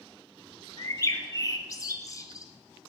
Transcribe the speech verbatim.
(no speech)